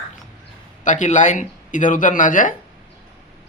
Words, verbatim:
ताकि लाइन इधर उधर ना जाए।